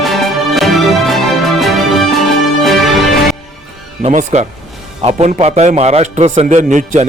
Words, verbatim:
नमस्कार, आपण पाहताय महाराष्ट्र संध्या न्यूज चॅनल.